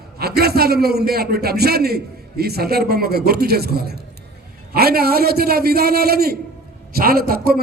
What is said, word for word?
అగ్రస్థానంలో ఉండే అటువంటి అంశాన్ని ఈ సందర్భంగా గుర్తు చేసుకోవాలి. ఆయన ఆలోచన విధానాలని చాలా తక్కువ